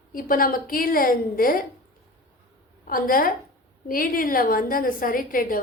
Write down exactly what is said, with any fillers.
இப்போ நம்ம கீழே இருந்து அந்த நீடிலில் வந்து அந்த சரி த்ரெட்டை